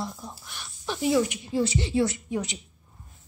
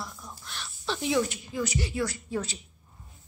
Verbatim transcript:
Yoshi, Yoshi, Yoshi, Yoshi.